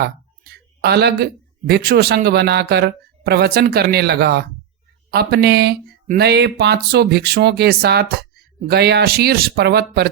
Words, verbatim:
अलग भिक्षु संघ बनाकर प्रवचन करने लगा। अपने नए पाँच सौ भिक्षुओं के साथ गया शीर्ष पर्वत पर